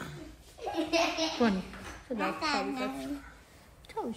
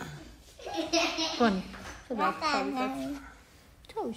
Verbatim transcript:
Con, co dać cały czas.